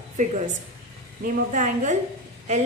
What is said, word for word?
figures. Name of the angle